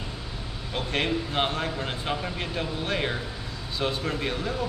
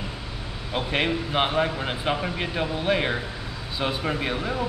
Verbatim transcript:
Okay, not like we're, it's not going to be a double layer, so it's going to be a little